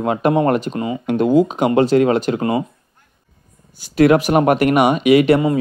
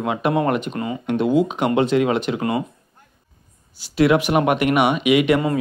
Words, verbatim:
வட்டமாக வளைச்சிக்கணும். இந்த ஊக்கு கம்பல்சரி வளைச்சிருக்கணும். ஸ்டிரப்ஸ்லாம் பார்த்தீங்கன்னா எயிட் எம்எம்